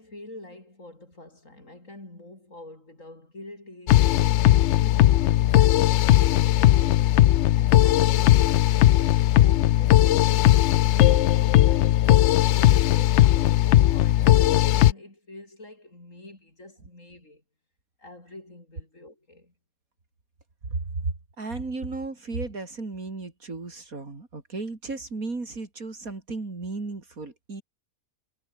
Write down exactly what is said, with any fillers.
feel like for the first time I can move forward without guilty. And it feels like maybe, just maybe, everything will be okay. And you know, fear doesn't mean you choose wrong, okay? It just means you choose something meaningful.